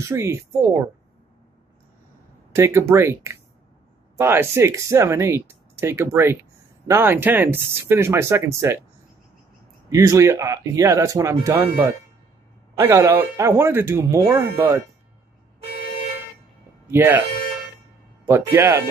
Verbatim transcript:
three, four. Take a break. Five, six, seven, eight. Take a break. Nine, ten. Finish my second set. Usually, uh, yeah, that's when I'm done, but I got out. I wanted to do more, but yeah. But yeah.